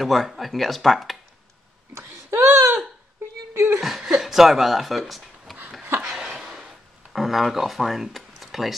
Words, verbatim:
Don't worry, I can get us back. Ah, what are you doing? Sorry about that, folks. Oh, now I've got to find the place.